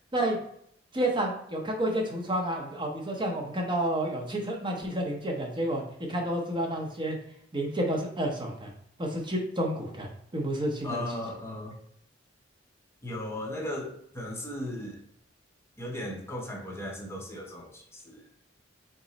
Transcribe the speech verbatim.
在街上有看过一些橱窗啊，哦，比如说像我们看到有汽车卖汽车零件的，结果一看都知道那些零件都是二手的，都是去中古的，并不是新的汽车。呃呃，有那个可能是有点共产国家，还是都是有这种歧视。